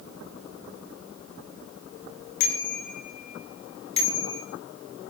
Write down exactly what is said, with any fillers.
(no speech)